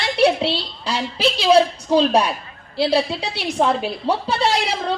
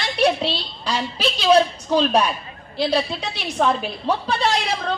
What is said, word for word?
Plant a tree and pick your school bag என்ற திட்டத்தின் சார்பில் முப்பதாயிரம் ரூபாய்